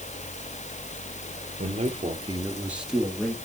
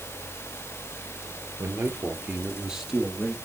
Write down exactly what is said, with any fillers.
When nightfall came, it was still raining.